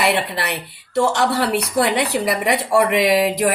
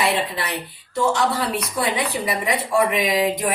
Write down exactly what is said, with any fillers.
रखना है। तो अब हम इसको है ना शिमला मिर्च और जो है